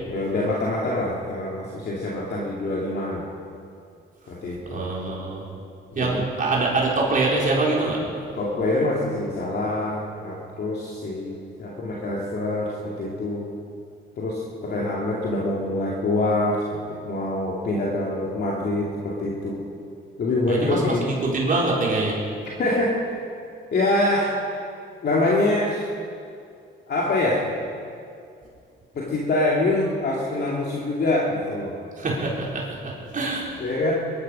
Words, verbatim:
yang dapat mata kasusnya S M A dijual di mana seperti itu. Uh, yang ada ada top playernya siapa gitu kan? Top player masih si Salah, terus si aku McAllister seperti itu. Terus pertanyaan sudah mulai keluar mau pindah ke Madrid seperti itu. Lebih banyak masih masih ngikutin banget nih kayaknya. Ya namanya apa ya? Pecinta ini harus kenal musuh juga gitu. Ya kan?